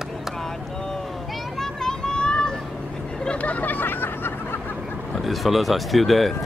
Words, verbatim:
These fellows are still there.